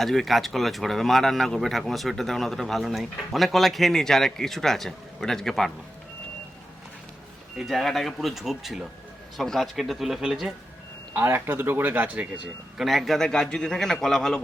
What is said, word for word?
আজকে কাঁচকলা ছোড়াবে, মা রান্না করবে, ঠাকুমার শরীরটা তখন অতটা ভালো নাই, অনেক কলা খেয়ে নিয়েছে, আর কিছুটা আছে ওটা আজকে পারবো। এই জায়গাটাকে পুরো ঝোপ ছিল, সব গাছ কেটে তুলে ফেলেছে, আর একটা দুটো করে গাছ রেখেছে, কারণ এক গাদা গাছ যদি থাকে না কলা ভালো